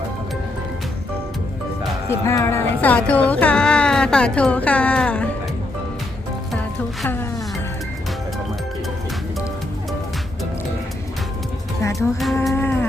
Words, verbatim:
สิบห้าไร่สาธุค่ะสาธุค่ะสาธุค่ะสาธุค่ะ